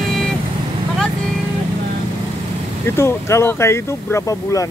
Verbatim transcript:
Makasih. Itu kalau kayak itu berapa bulan?